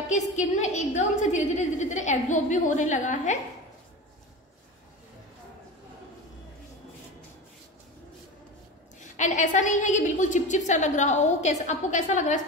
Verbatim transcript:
कि स्किन में एकदम से धीरे धीरे धीरे धीरे एब्जॉर्ब भी होने लगा है। एंड ऐसा नहीं है कि बिल्कुल चिपचिप सा लग रहा हो। कैसा आपको कैसा लग रहा है?